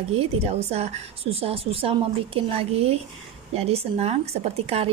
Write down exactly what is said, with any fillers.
lagi, tidak usah susah-susah membuat lagi. Jadi senang seperti kari.